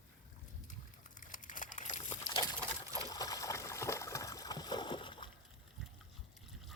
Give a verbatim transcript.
(no speech)